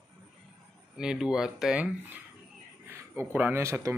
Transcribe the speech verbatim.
Ini dua tank, ukurannya satu